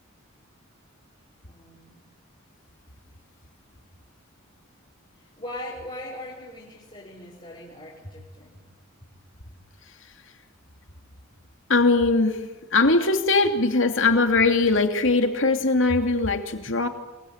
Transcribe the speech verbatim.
Why, why are you interested in studying architecture? I mean, I'm interested because I'm a very like creative person. I really like to draw.